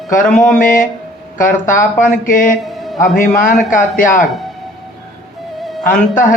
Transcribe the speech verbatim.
कर्मों में कर्तापन के अभिमान का त्याग, अंतः